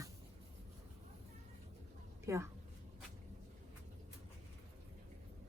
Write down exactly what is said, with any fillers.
เพีย